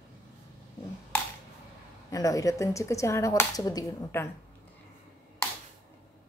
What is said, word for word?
ഉണ്ടോ ഇരുപത്തഞ്ചിക്ക് ചാടാൻ കുറച്ച് ബുദ്ധിമുട്ടാണ്.